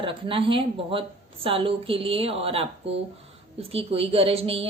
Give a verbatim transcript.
रखना है बहुत सालों के लिए और आपको उसकी कोई गरज नहीं है।